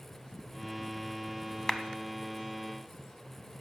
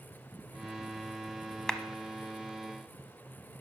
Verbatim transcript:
(no speech)